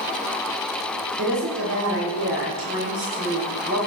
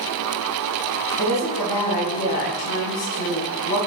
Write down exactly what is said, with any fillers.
It isn't a bad idea at times to look